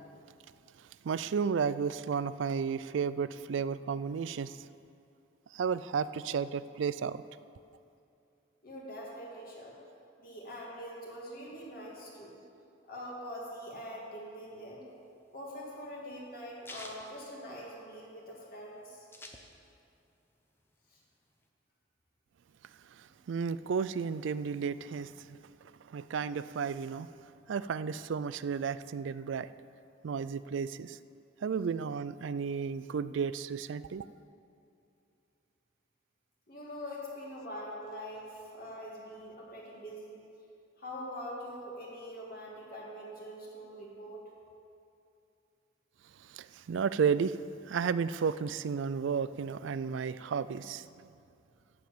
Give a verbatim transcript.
Mushroom ragu is one of my favorite flavor combinations. I will have to check that place out. You definitely should. The ambience was really nice too. Uh, cozy and independent. Perfect for a date night or just a nice meal with the friends. Mm, cozy and dimly lit is my kind of vibe, you know. I find it so much relaxing than bright, noisy places. Have you been on any good dates recently? You know, it's been a while. Life uh, has been a pretty busy. How about you? Any romantic adventures to report? Not really. I have been focusing on work, you know, and my hobbies.